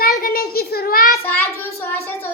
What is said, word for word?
बाल गणेशची सुरुवात सहा जून सोळाशे